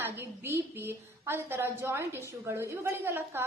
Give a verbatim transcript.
ಆಗಿ ಬಿಪಿ, ಅದೇ ತರ ಜಾಯಿಂಟ್ ಇಶ್ಯೂಗಳು, ಇವುಗಳಿಗೆಲ್ಲ